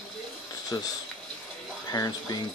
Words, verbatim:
It's just parents being